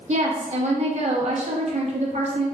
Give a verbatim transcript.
Yes, and when they go, I shall return to the parsonage